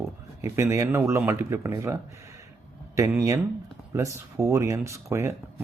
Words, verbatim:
இப்போ இந்த எண்ணை உள்ளே மல்டிப்ளை பண்ணிடுறேன். Ten n plus four n square